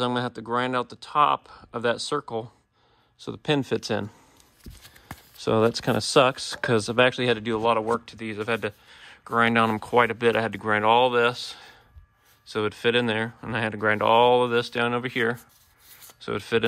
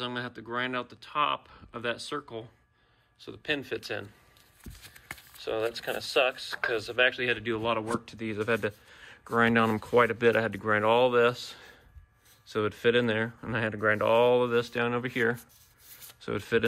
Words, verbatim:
I'm going to have to grind out the top of that circle so the pin fits in. So that's kind of sucks because I've actually had to do a lot of work to these. I've had to grind on them quite a bit. I had to grind all this so it would fit in there, and I had to grind all of this down over here so it would fit in.